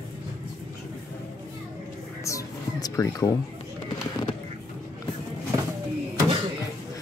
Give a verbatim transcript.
It's, it's pretty cool.